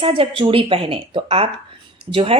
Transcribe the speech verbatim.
जब चूड़ी पहने तो आप जो है